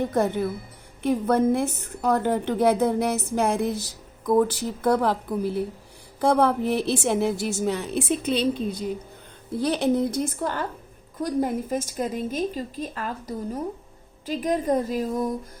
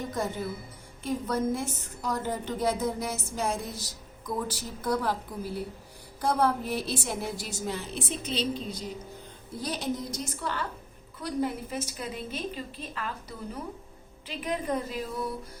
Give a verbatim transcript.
कर रहे हो कि वननेस और टुगेदरनेस, मैरिज, कोर्टशिप कब आपको मिले, कब आप ये इस एनर्जीज़ में आए, इसे क्लेम कीजिए। ये एनर्जीज़ को आप खुद मैनिफेस्ट करेंगे क्योंकि आप दोनों ट्रिगर कर रहे हो,